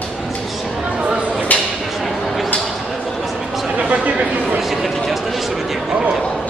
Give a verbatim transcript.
В квартире хотите, останется, людей не хотят.